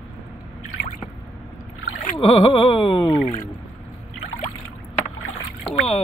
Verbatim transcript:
Whoa! Whoa!